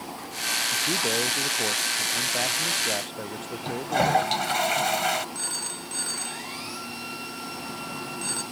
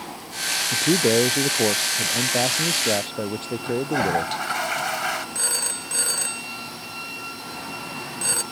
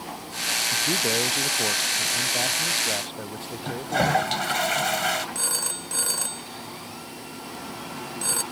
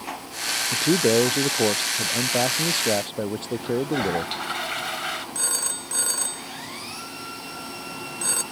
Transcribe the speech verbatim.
The two bearers of the corpse had unfastened the straps by which they carried the litter,